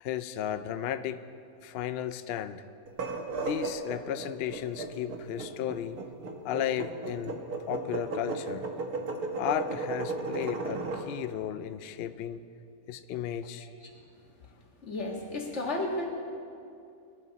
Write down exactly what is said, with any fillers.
his uh, dramatic final stand. These representations keep his story alive in popular culture. Art has played a key role in shaping his image. Yes, historical